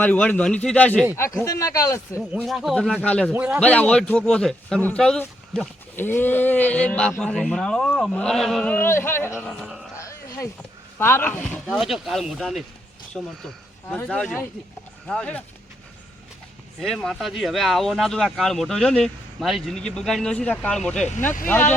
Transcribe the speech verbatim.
મારી વાડી ધોની થઈ જશે આ ખતરનાક હાલત છે હું રાખો ખતરનાક હાલત છે ભાઈ આ ઓય ઠોકવો છે તમે ઉતરાવજો જો એ બાપા રે મરાળો હાય પારો જાવ જો કાળ મોઢા ને શું મરતો બસ જાવ જો જાવ જો હે માતાજી હવે આવો ના દો આ કાળ મોટો છે ને મારી જિંદગી બગાડી નોશી આ કાળ મોટે